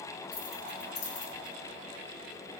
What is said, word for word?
(no speech)